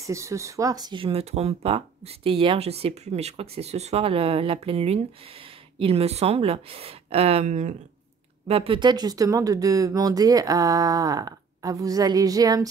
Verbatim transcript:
C'est ce soir, si je ne me trompe pas, ou c'était hier, je ne sais plus, mais je crois que c'est ce soir la, la pleine lune, il me semble. Euh, bah peut-être justement de demander à, à vous alléger un petit